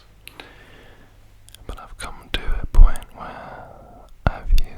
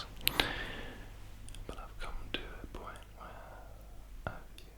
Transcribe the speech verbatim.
But I've come to a point where I've